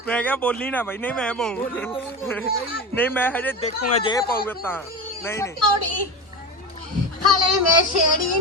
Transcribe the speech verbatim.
ਮੈਂ ਕਿਹਾ ਬੋਲੀ ਨਾ ਬਾਈ। ਨਹੀਂ ਮੈਂ ਪਾਉਂ ਨਹੀਂ ਮੈਂ ਹਜੇ ਦੇਖੂਗਾ ਜੇ ਪਾਊਗਾ ਤਾਂ। ਨਹੀਂ ਨਹੀਂ ਹਾਲੇ ਮੈਂ ਛੇੜੀ